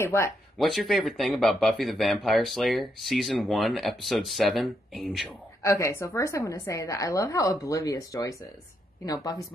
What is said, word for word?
Hey, what? What's your favorite thing about Buffy the Vampire Slayer, Season one, Episode seven, Angel? Okay, so first I'm going to say that I love how oblivious Joyce is. You know, Buffy's